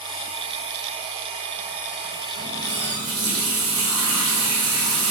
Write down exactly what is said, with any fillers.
(no speech)